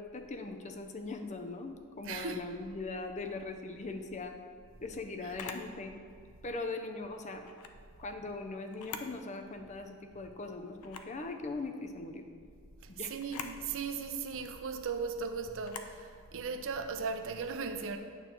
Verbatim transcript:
Tiene muchas enseñanzas, ¿no? Como de la vida, de la resiliencia, de seguir adelante. Pero de niño, o sea, cuando uno es niño, pues no se da cuenta de ese tipo de cosas, ¿no? Es como que, ay, qué bonito, y se murió. Ya. Sí, sí, sí, sí, justo, justo, justo. Y de hecho, o sea, ahorita que lo menciono,